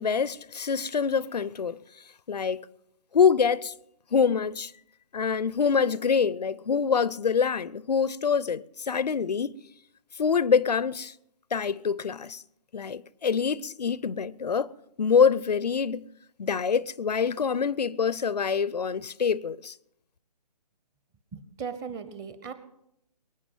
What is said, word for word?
best systems of control, like who gets who much and who much grain, like who works the land, who stores it. Suddenly, food becomes tied to class. Like elites eat better, more varied diets, while common people survive on staples. Definitely.